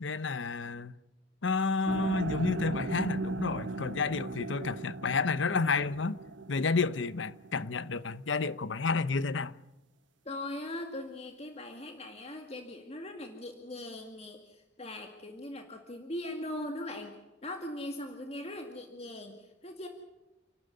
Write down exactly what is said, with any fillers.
nên là nó giống như tên bài hát là đúng rồi. Còn giai điệu thì tôi cảm nhận bài hát này rất là hay luôn đó. Về giai điệu thì bạn cảm nhận được là giai điệu của bài hát là như thế nào? Tôi á, tôi nghe cái bài hát này á, giai điệu nó rất là nhẹ nhàng nè, và kiểu như là có tiếng piano nữa bạn. Đó, tôi nghe xong tôi nghe rất là nhẹ nhàng. Nó